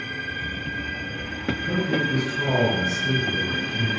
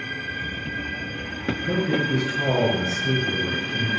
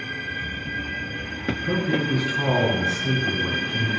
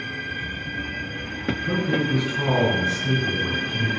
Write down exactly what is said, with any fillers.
Kogut was tall and sleek-looking.